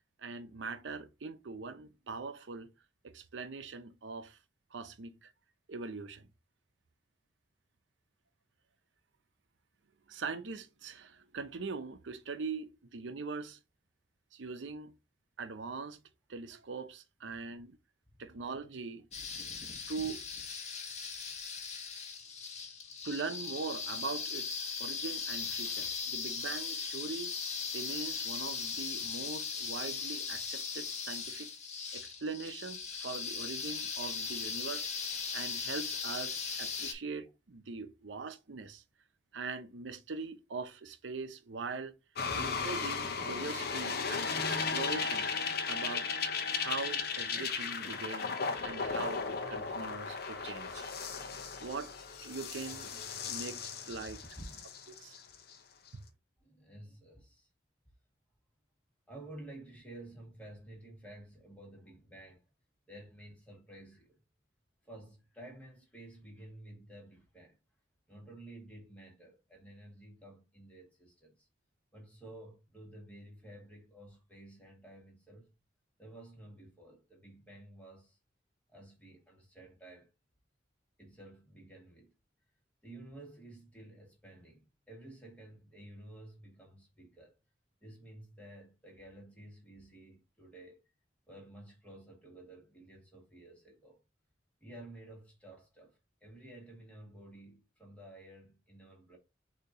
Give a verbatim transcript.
and matter into one powerful explanation of cosmic evolution. Scientists continue to study the universe using advanced telescopes and technology to, to learn more about its origin and future. The Big Bang theory remains one of the most widely accepted scientific explanations for the origin of the universe and helps us appreciate the vastness and mystery of space while encouraging curiosity and exploration about how everything began and how it continues to change. What you can make light of this? Yes, yes. I would like to share some fascinating facts about the Big Bang that may surprise you. First, time and space begin with the Big Bang. Not only did matter and energy come into existence, but so do the very fabric of space and time itself. There was no before. The Big Bang was, as we understand time itself, began with. The universe is still expanding. Every second, the universe becomes bigger. This means that the galaxies we see today were much closer together billions of years ago. We are made of star stuff. Every atom in our body, from the iron in our blood